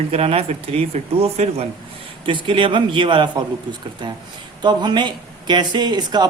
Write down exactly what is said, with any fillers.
कराना है, फिर थ्री, फिर टू और फिर वन। तो इसके लिए अब हम ये वाला फॉर लूप यूज करते हैं। तो अब हमें कैसे इसका